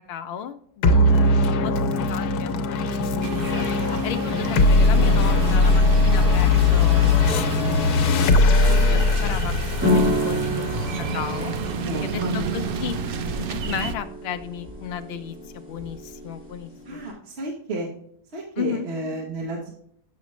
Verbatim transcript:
Ciao, mhmm, molto spontaneo e ricordo sempre che la mia nonna la mattina presto, mi preparava questo cacao, che detto così, ma era credimi una delizia, buonissimo, buonissimo. Ah, sai che sai che, Mh-mh. ehm, nella z